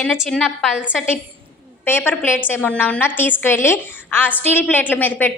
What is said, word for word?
చిన్న చిన్న పల్సటి paper plates ఏమన్నా ఉన్నా తీసుకువెళ్ళి ఆ స్టీల్ ప్లేట్ల మీద పెట్టు